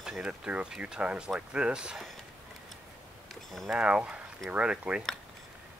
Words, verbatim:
rotate it through a few times like this, and now theoretically